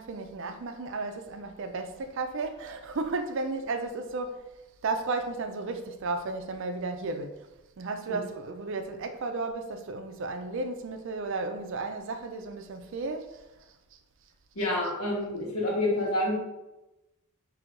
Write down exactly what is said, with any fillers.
nicht nachmachen, aber es ist einfach der beste Kaffee. Und wenn ich, also es ist so, da freue ich mich dann so richtig drauf, wenn ich dann mal wieder hier bin. Und hast du das, wo du jetzt in Ecuador bist, dass du irgendwie so ein Lebensmittel oder irgendwie so eine Sache, die so ein bisschen fehlt? Ja, ähm, ich würde auf jeden Fall sagen,